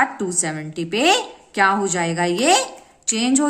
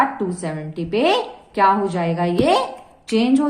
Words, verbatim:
to seventy पे क्या हो जाएगा, ये चेंज हो